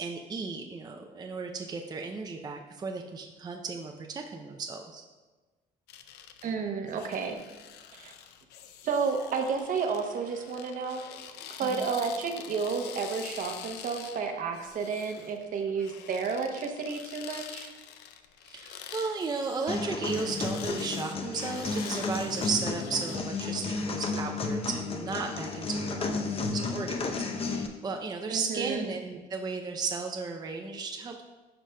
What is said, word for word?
and eat, you know, in order to get their energy back before they can keep hunting or protecting themselves. Mm, okay. So I guess I also just want to know, could electric eels ever shock themselves by accident if they use their electricity too much? Well, you know, electric eels don't really shock themselves because their bodies are set up so electricity goes outwards and not back into your arms or organs. Well, you know, their skin Mm-hmm. and the way their cells are arranged help